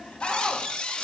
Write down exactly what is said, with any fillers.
(no speech)